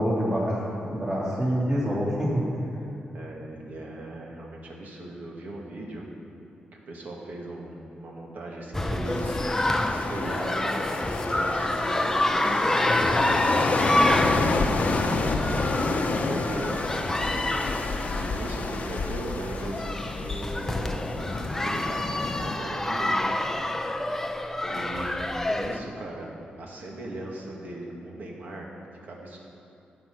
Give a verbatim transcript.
De uma braço e risou. É, ele é realmente absurdo. Eu vi um vídeo que o pessoal fez um uma montagem, assim, três D de como que foi o começo da humanidade, assim, e e nesse computador existia e nisso, cara, a semelhança dele com o Neymar ficava